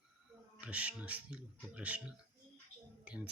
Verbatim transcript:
प्रश्न असतील उपप्रश्न त्यांचा